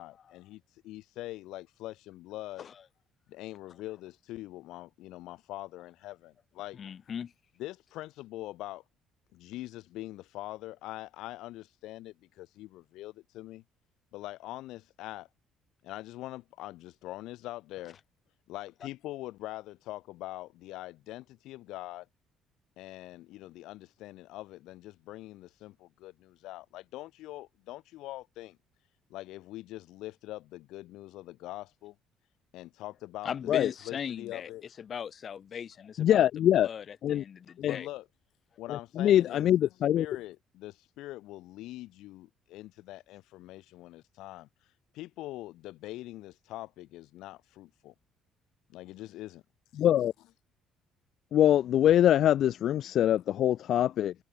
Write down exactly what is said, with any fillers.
and he he say like flesh and blood ain't revealed this to you, but my you know my Father in heaven. Like mm-hmm. this principle about Jesus being the Father, I I understand it because he revealed it to me. But like on this app, and I just want to I'm just throwing this out there, like people would rather talk about the identity of God and you know the understanding of it than just bringing the simple good news out. Like don't you don't you all think like if we just lifted up the good news of the gospel and talked about I've been saying that it, it's about salvation, it's about yeah, the yeah. blood at and, the end of the day. Look, what I'm saying I made, is I made the, the spirit the spirit will lead you into that information when it's time. People debating this topic is not fruitful. Like it just isn't. Well Well, the way that I had this room set up, the whole topic